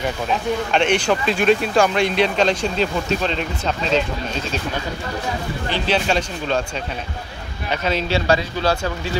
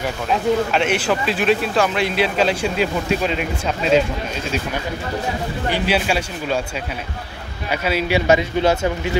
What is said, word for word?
করে। আর এই শপটি জুড়ে কিন্তু আমরা ইন্ডিয়ান কালেকশন দিয়ে ভর্তি করে রেখেছি আপনাদের জন্য। এই যে দেখুন এখানে কিন্তু ইন্ডিয়ান কালেকশনগুলো আছে, এখানে এখানে ইন্ডিয়ান বারিশগুলো আছে এবং